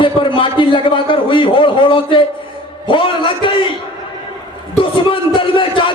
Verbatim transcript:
पर माटी लगवाकर हुई होड़ होड़ों से होड़ लग गई। दुश्मन दल में